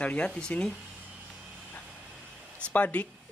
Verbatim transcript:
Kita lihat di sini spadik